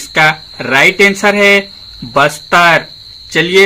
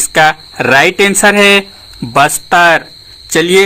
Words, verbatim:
इसका right answer है बस्तर। चलिए